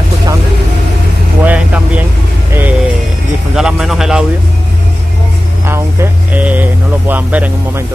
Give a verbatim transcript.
escuchando, pueden también eh, disfrutar al menos el audio, aunque eh, no lo puedan ver en un momento.